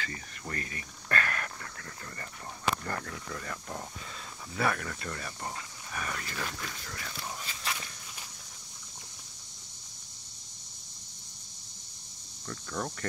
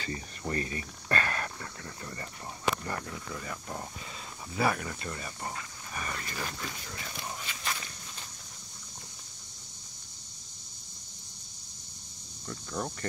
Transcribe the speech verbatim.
She's waiting. I'm not going to throw that ball. I'm not going to throw that ball. I'm not going to throw that ball. Oh, you know I'm going to throw that ball. Good girl, Kate.